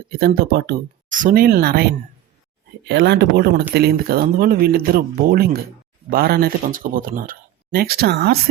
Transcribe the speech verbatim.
ఇతనితో పాటు సునీల్ నరైన్ ఎలాంటి బౌలర్ మనకు తెలియదు కదా, అందువల్ల వీళ్ళిద్దరూ బౌలింగ్ భారాన్ని అయితే పంచుకోబోతున్నారు. Next RC